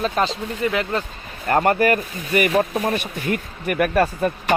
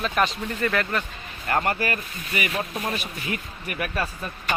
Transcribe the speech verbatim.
কাশ্মীরি যে ব্যাগগুলো আমাদের যে বর্তমানে সবচেয়ে হিট যে ব্যাগটা আছে